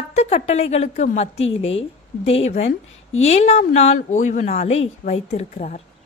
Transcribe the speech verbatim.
பத்து கட்டளைகளுக்கு மத்தியிலே தேவன் ஏழாம் நாள் ஓய்வு நாளை வைத்திருக்கிறார்.